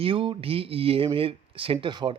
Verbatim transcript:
U D E M এর centre for